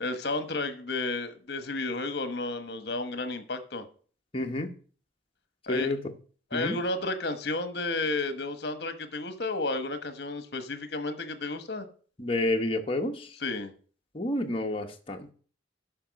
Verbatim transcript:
el soundtrack de, de ese videojuego no- nos da un gran impacto. Ujú. Sí, ¿Hay, to- hay ujú. alguna otra canción de, de un soundtrack que te gusta o alguna canción específicamente que te gusta? ¿De videojuegos? Sí. Uy, no, bastante.